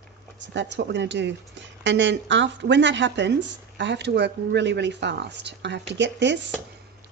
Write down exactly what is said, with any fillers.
So that's what we're going to do. And then after, when that happens, I have to work really, really fast. I have to get this